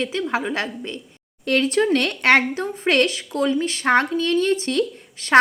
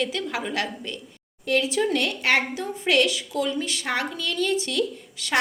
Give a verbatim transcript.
খেতে ভালো লাগবে। এর জন্যে একদম ফ্রেশ কলমি শাক নিয়ে নিয়েছি।